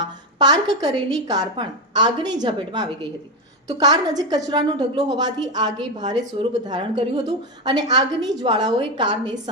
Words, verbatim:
Park કરેલી car પણ આગની ઝપેટમાં આવી ગઈ હતી। તો કાર નજીક કચરાનો ઢગલો હોવાથી આગે ભારે સ્વરૂપ ધારણ કર્યું હતું અને આગની જ્વાળાઓએ કારને